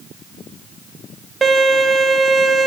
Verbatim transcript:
(no speech)